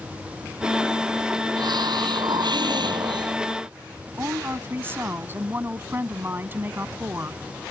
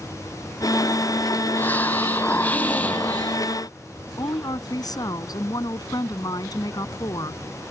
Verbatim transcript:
All our three selves and one old friend of mine to make our four.